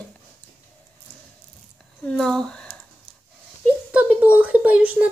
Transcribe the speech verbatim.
No i to by było chyba już na